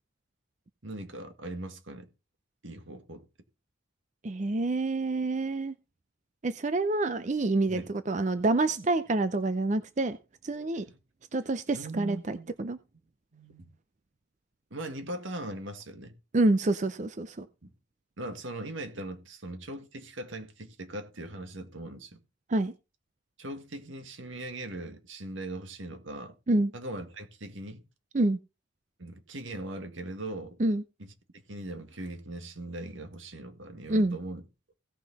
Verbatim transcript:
何かありますかね、いい方法って。えー、え、それはいい意味でってはい。ことは、あの、騙したいからとかじゃなくて、普通に人として好かれたいってこと？まあ、にパターンありますよね。うん、そうそうそうそうそう。まあ、その今言ったのって、その長期的か短期的かっていう話だと思うんですよ。はい。長期的に積み上げる信頼が欲しいのか、うん、あくまで短期的に、うん、うん、期限はあるけれど、うん、一時的にでも急激な信頼が欲しいのかにようん、ると思う。